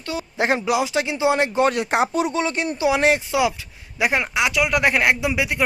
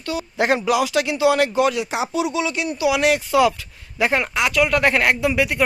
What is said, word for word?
কিন্তু দেখেন ব্লাউজটা কিন্তু অনেক গর্জিয়াস, কাপড়গুলো কিন্তু অনেক সফট। দেখেন আঁচলটা দেখেন একদম ব্যতিক্রম।